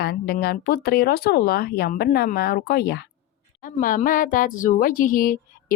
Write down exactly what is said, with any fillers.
dengan putri Rasulullah yang bernama Ruqayyah. Amma matat Zuwajhi